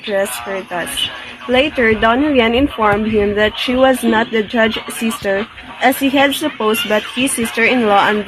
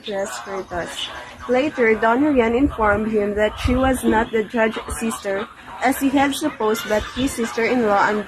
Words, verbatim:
Chris Freitas. Later, Don Julian informed him that she was not the judge's sister, as he had supposed, but his sister-in-law and